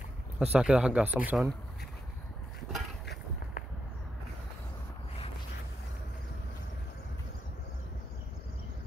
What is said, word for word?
هسه كذا حق عصام ثواني.